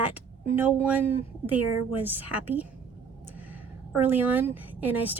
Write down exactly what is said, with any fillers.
that no one there was happy early on, and I started